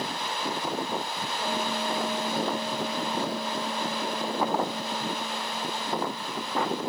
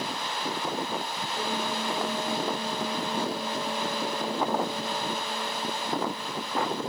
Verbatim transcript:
(no speech)